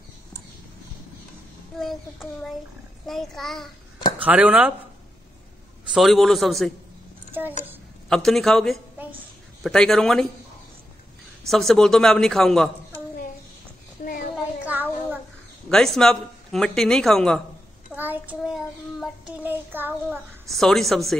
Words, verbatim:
मैं कुछ नहीं खा। खा रहे हो ना आप? सॉरी बोलो सबसे। सॉरी। अब तो नहीं खाओगे? नहीं। पिटाई करूंगा नहीं? सबसे बोल दो मैं अब नहीं खाऊंगा। मैं, मैं नहीं खाऊंगा। गाइस मैं अब मट्टी नहीं खाऊंगा। गाइस मैं अब मट्टी नहीं खाऊंगा। सॉरी सबसे।